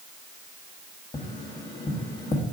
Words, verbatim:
(no speech)